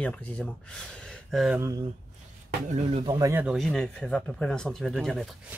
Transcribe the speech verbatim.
précisément. Euh, le, le banc bagnat d'origine fait à peu près vingt centimètres de oui. diamètre.